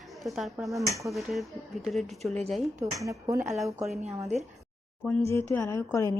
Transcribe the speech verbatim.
তো তারপর আমরা মুখ্য গেটের ভিতরে চলে যাই। তো ওখানে ফোন অ্যালাউ করেনি আমাদের, ফোন যেহেতু অ্যালাউ করেনি